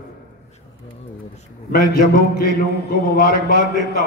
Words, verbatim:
मैं जम्मू के लोगों को मुबारकबाद देता